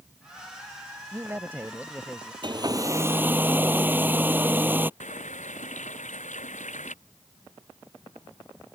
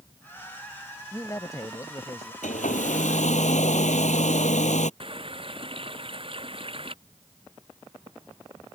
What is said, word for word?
He meditated with his...